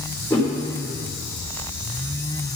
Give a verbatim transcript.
(no speech)